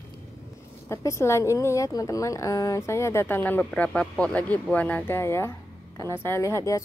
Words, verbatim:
Tapi selain ini ya teman-teman, uh, saya ada tanam beberapa pot lagi buah naga ya, karena saya lihat dia